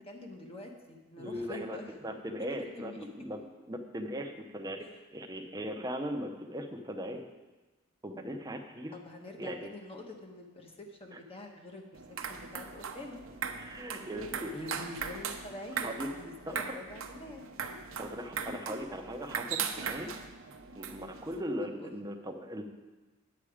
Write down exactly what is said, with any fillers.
نتكلم دلوقتي نروح ما فين؟ ما بتبقاش ما ما- ما بتبقاش مستدعية. يعني هي فعلا ما بتبقاش مستدعية. وبعدين ساعات كتير طب هنرجع يعني تاني لنقطة إن البرسبشن بتاعك غير البرسبشن بتاع اللي قدامك، يعني طبيعية هقول طب بيستغرب اعتماد. طب انا أنا هقول لك على حاجة حصلت معايا مع كل ال- ال- طب ال-